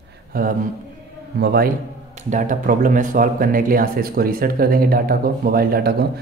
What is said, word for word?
Mobile data problem है, solve करने के लिए यहाँ से इसको रीसेट कर देंगे डाटा को, मोबाइल डाटा को।